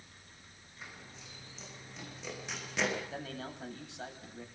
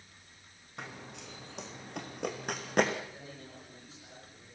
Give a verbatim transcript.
Kanina, ang hangin, sakit.